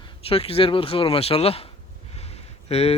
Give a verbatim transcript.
Çok güzel bir ırkı var maşallah. Ee,